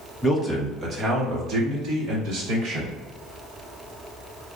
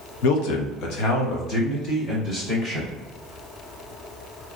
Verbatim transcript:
Milton, a town of dignity and distinction.